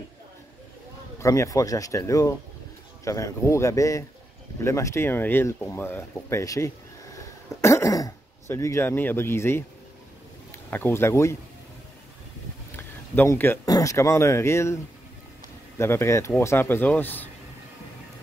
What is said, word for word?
Première fois que j'achetais là, j'avais un gros rabais. Je voulais m'acheter un reel pour, me, pour pêcher. Celui que j'ai amené a brisé à cause de la rouille. Donc, je commande un reel d'à peu près trois cents pesos.